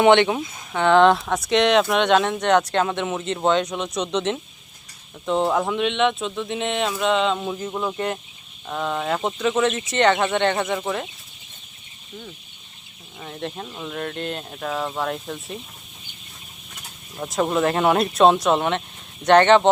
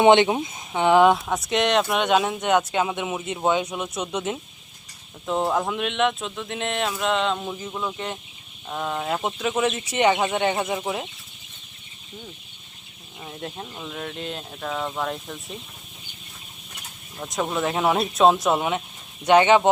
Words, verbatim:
আসসালামু আলাইকুম। আজকে আপনারা জানেন যে আজকে আমাদের মুরগির বয়স হলো চোদ্দো দিন। তো আলহামদুলিল্লাহ চোদ্দো দিনে আমরা মুরগিগুলোকে একত্রে করে দিচ্ছি এক হাজার এক হাজার করে। হুম এই দেখেন অলরেডি এটা বাড়াই ফেলছি। বাচ্চাগুলো দেখেন অনেক চঞ্চল, মানে জায়গা